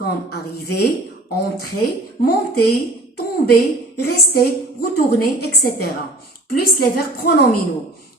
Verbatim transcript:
comme arriver, entrer, monter, tomber, rester, retourner, et cetera. Plus les verbes pronominaux.